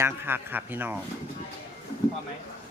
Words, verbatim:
ย่างคักค่ะพี่น้องพอไหม